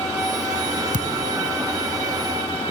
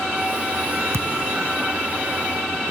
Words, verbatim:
(no speech)